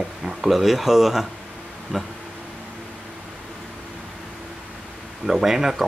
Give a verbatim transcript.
mặt lưỡi hơ ha. Nè. Đầu bán nó còn